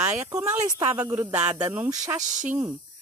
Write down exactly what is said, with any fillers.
Como ela estava grudada num xaxim